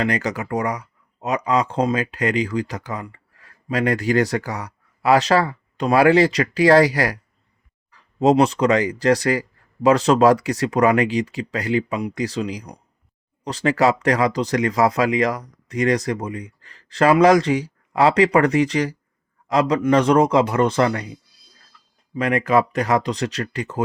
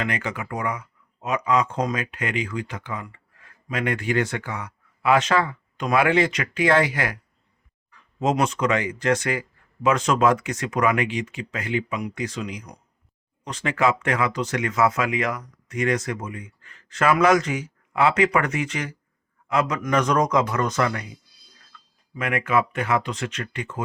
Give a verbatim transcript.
खाने का कटोरा और आंखों में ठहरी हुई थकान। मैंने धीरे से कहा, आशा, तुम्हारे लिए चिट्ठी आई है। वो मुस्कुराई, जैसे बरसों बाद किसी पुराने गीत की पहली पंक्ति सुनी हो। उसने कांपते हाथों से लिफाफा लिया, धीरे से बोली, श्यामलाल जी, आप ही पढ़ दीजिए, अब नजरों का भरोसा नहीं। मैंने कांपते हाथों से चिट्ठी खोली।